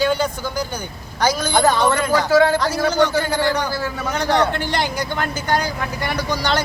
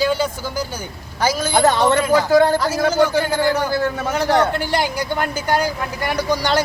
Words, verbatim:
വലിയ അസുഖം വരുന്നത് അവരെ പോലത്തെ നിങ്ങൾക്ക് വണ്ടിക്കാരെ വണ്ടിക്കാരെ കൊന്നാളെ